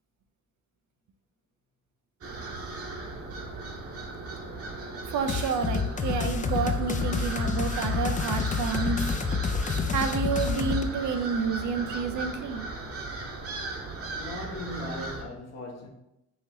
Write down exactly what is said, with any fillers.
For sure, like, yeah, it got me thinking about other art forms. Have you been to any museums recently? Not in while, unfortunately.